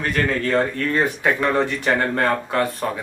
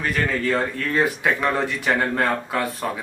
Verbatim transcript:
विजय नेगी और EVS technology channel में आपका स्वागत।